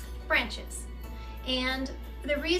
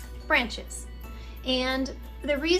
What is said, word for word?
branches. And the reason